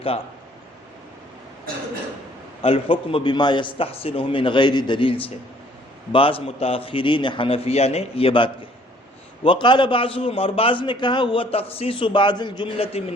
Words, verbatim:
का अल-हुक्म बिमा यस्तहसिनुहु मिन गैरि दलील से बाज़ मुताखिरीन हनफिया ने यह बात कही। वक़ाल बाज़ुहुम, और बाज़ ने कहा हुआ तख़सीसु बाज़िल जुमलति मिन